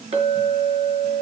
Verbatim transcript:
(no speech)